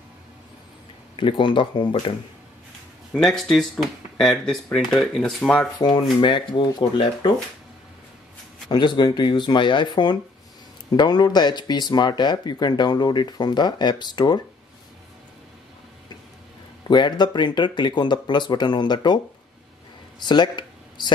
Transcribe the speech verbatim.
Click on the home button. Next is to add this printer in a smartphone, MacBook or laptop. I'm just going to use my iPhone. Download the H P Smart app. You can download it from the App Store. To add the printer, click on the plus button on the top. Select